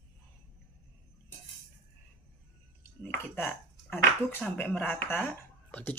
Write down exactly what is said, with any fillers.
Ini kita aduk sampai merata. Berarti